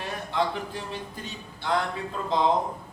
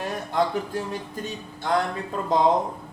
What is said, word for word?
आकृतियों में त्रि आयामी प्रभाव